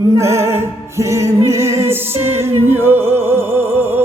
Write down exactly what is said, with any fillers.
내 힘이 있으며